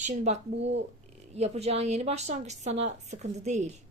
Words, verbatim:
Şimdi bak, bu yapacağın yeni başlangıç sana sıkıntı değil.